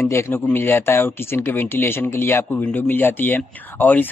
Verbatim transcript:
देखने को मिल जाता है और किचन के वेंटिलेशन के लिए आपको विंडो मिल जाती है। और इस